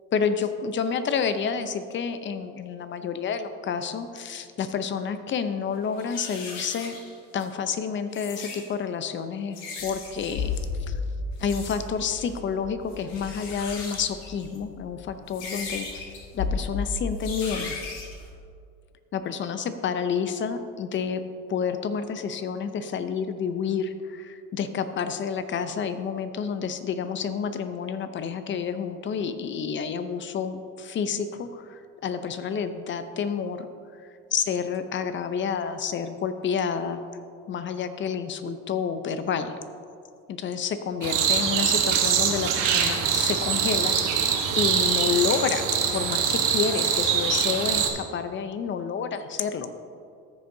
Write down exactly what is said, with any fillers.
Pero yo yo me atrevería a decir que en en la mayoría de los casos, las personas que no logran salirse tan fácilmente de ese tipo de relaciones es porque hay un factor psicológico que es más allá del masoquismo, es un factor donde la persona siente miedo. La persona se paraliza de poder tomar decisiones, de salir, de huir, de escaparse de la casa. Hay momentos donde, digamos, es un matrimonio, una pareja que vive juntos y, y hay abuso físico, a la persona le da temor ser agraviada, ser golpeada, más allá que el insulto verbal. Entonces se convierte en una situación donde la persona se congela y no logra, por más que quiere, que su deseo es escapar de ahí, no logra hacerlo.